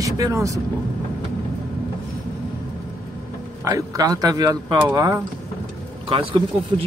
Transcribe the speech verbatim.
Esperança, pô. Aí o carro tá virado pra lá. Quase que eu me confundi.